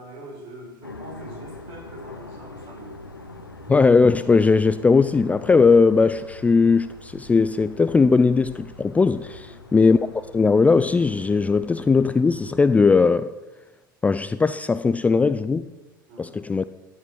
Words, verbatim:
Ouais, ouais, je- j'ai- j'espère aussi. Mais après, euh, bah, je, je- je- c'est c'est- c'est peut-être une bonne idée ce que tu proposes. Mais moi, dans ce scénario-là aussi, j'ai- j'aurais peut-être une autre idée. Ce serait de. euh, enfin, je sais pas si ça fonctionnerait du coup. Parce que tu m'as